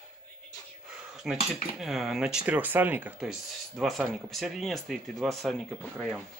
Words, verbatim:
на четырех сальниках, то есть два сальника посередине стоит и два сальника по краям.